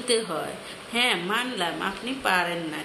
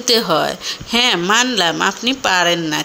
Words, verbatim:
হয়। হ্যাঁ মানলাম আপনি পারেন না,